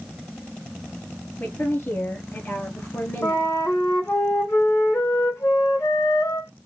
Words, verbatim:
Wait for me here an hour before midnight.